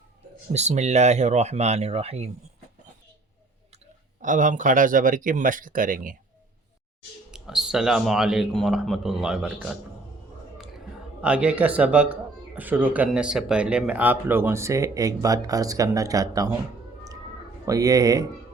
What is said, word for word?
बिस्मिल्लाहिर्रहमानिर्रहीम। अब हम खड़ा ज़बर की मश्क करेंगे। अस्सलामु अलैकुम वरहमतुल्लाहि वबरकातुहू। आगे का सबक शुरू करने से पहले मैं आप लोगों से एक बात अर्ज़ करना चाहता हूँ, और ये है